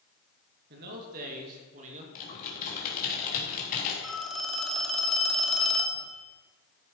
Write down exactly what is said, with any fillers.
In those days, when a young